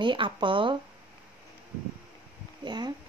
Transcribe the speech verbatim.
apel ya.